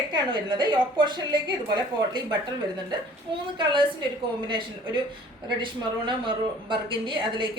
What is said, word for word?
ാണ് വരുന്നത്. യോക്ക് പോർഷനിലേക്ക് ഇതുപോലെ പോട്ട്ലി ബട്ടൺ വരുന്നുണ്ട്. മൂന്ന് കളേഴ്സിൻ്റെ ഒരു കോമ്പിനേഷൻ, ഒരു റെഡിഷ് മെറൂണ്, മെറൂ ബർഗൻഡി, അതിലേക്ക്